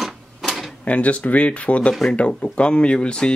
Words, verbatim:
and just wait for the printout to come. You will see